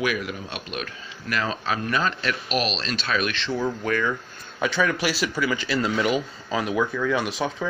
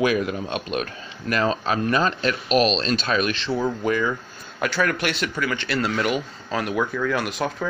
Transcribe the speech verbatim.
where that I'm upload. Now, I'm not at all entirely sure where. I try to place it pretty much in the middle on the work area on the software.